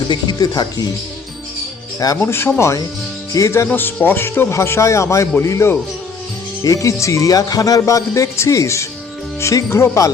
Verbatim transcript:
দেখিতে থাকি। এমন সময় কে যেন স্পষ্ট ভাষায় আমায় বলিল, এ কি চিড়িয়াখানার বাঘ দেখছিস? শীঘ্র পালা।